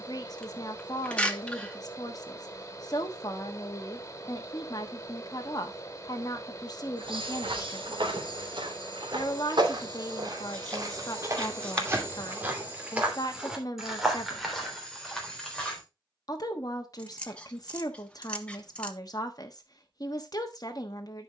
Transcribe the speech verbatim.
the Greeks was now far in the lead of his forces, so far in the lead that he might have been cut off, had not the pursued been penetrated. There were lots of debating clubs in the Scotch capital at that time, and Scott was a member of several. Although Walter spent considerable time in his father's office, he was still studying under a